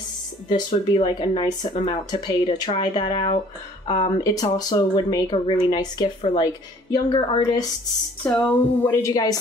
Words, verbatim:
this would be like a nice amount to pay to try that out. Um, it also would make a really nice gift for like younger artists. So what did you guys